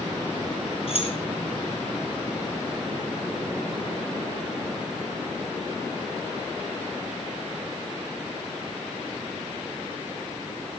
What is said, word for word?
(no speech)